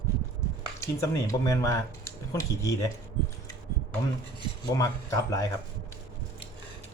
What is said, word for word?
กินซ้ำนี่บ่แม่นว่าเป็นคนขี้ดีเด้ผมบ่มักกลับหลายครับ